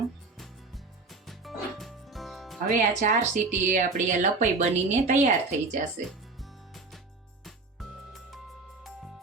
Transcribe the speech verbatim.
હવે આ ચાર સીટી આપણી આ લપઈ બનીને તૈયાર થઈ જશે.